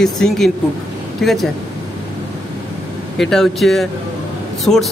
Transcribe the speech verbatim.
Sync input, ঠিক আছে। এটা হচ্ছে সোর্স